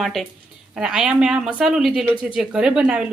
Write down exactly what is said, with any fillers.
માટે અને અહીંયા મેં આ મસાલો લીધેલો છે જે ઘરે બનાવેલો